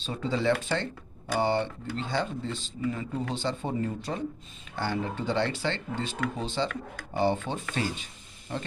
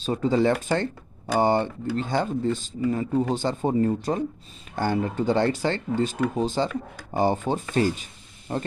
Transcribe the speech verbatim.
So to the left side uh, we have these uh, two holes are for neutral, and to the right side these two holes are uh, for phase.